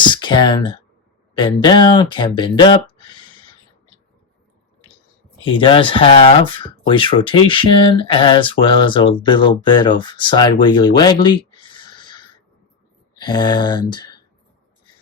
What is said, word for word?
can bend down, can bend up. He does have waist rotation as well as a little bit of side wiggly waggly. And